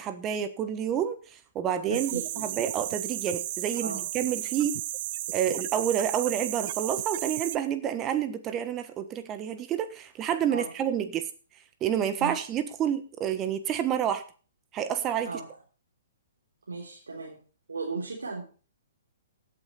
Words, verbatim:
حباية كل يوم، وبعدين نُص حباية آه تدريجي يعني زي ما هنكمّل فيه آآ الأول أول علبة هنخلّصها وتاني علبة هنبدأ نقلِّل بالطريقة اللي أنا ف قُلت لِك عليها دي كده، لحد أمّا آه. نسحبه من الجسم، لإنه ما إمم. ينفعش يدخل آآ يعني يتسحب مرّة واحدة، هيأثّر عليكِ ش آه. ماشي تمام، و ومشيتِ على